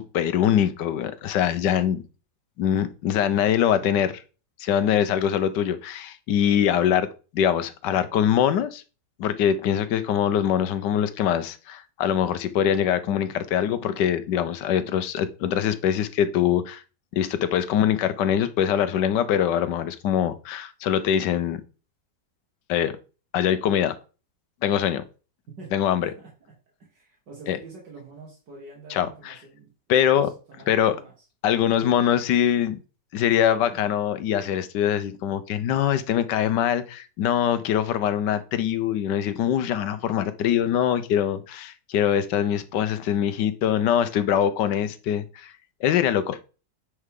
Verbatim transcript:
súper único, güey. O sea, ya, mm, o sea, nadie lo va a tener. Si va a tener es algo solo tuyo. Y hablar, digamos, hablar con monos, porque pienso que como los monos son como los que más, a lo mejor sí podría llegar a comunicarte algo, porque, digamos, hay otros, eh, otras especies que tú, listo, te puedes comunicar con ellos, puedes hablar su lengua, pero a lo mejor es como, solo te dicen, eh, allá hay comida, tengo sueño, tengo hambre, O sea, usted eh, piensa que los monos podrían dar chao. información incluso Pero, sonante pero más. algunos monos sí sería bacano y hacer estudios así como que no, este me cae mal, no, quiero formar una tribu y uno decir como, uff, ya van a formar tribu, no, quiero, quiero, esta es mi esposa, este es mi hijito, no, estoy bravo con este. Eso sería loco.